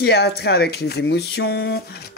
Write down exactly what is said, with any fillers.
théâtre avec les émotions,